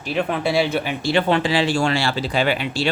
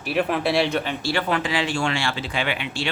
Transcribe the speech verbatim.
anterior fontanelle जो anterior fontanelle ये उन्होंने यहाँ पे दिखाया हुआ है एंटीरियर